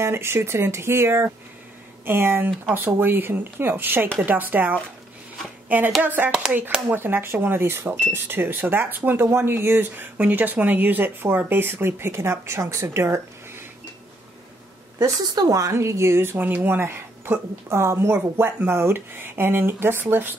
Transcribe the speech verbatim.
and it shoots it into here, and also where you can, you know, shake the dust out. And it does actually come with an extra one of these filters too. So that's one, the one you use when you just want to use it for basically picking up chunks of dirt. This is the one you use when you want to put uh, more of a wet mode, and then this lifts